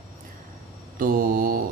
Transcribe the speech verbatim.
तो